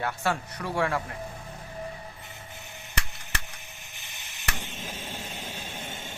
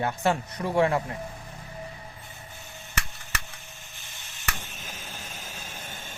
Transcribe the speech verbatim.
আহসান, শুরু করেন আপনি।